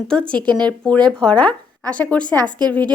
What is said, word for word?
কিন্তু চিকেনের পুরে ভরা। আশা করছি আজকের ভিডিও